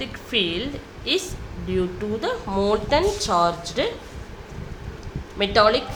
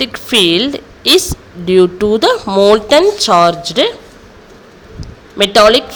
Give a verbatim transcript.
magnetic field is due to the molten charged metallic